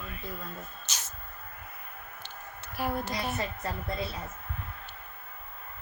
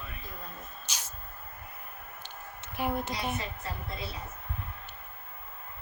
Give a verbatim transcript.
काय होतं काय चालू करेल आज